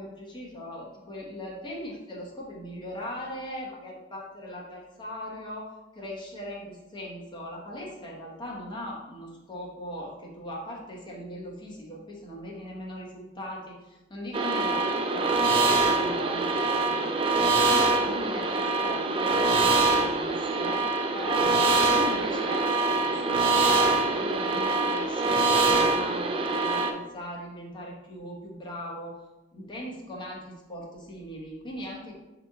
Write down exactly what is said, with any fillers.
più preciso, tipo il tennis, lo scopo è migliorare, magari battere l'avversario, crescere in questo senso. La palestra in realtà non ha uno scopo che tu, a parte sia a livello fisico, poi se non vedi nemmeno risultati, non dico diventare più, più bravo, in tennis come altri sport simili, quindi anche